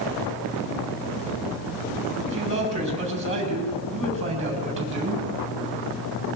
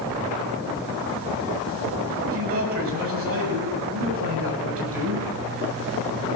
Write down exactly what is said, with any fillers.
If you loved her as much as I do, you would find out what to do.